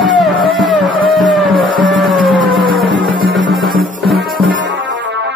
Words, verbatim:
(no speech)